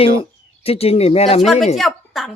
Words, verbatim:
จริงที่จริงนี่แม่น้ำนี้นี่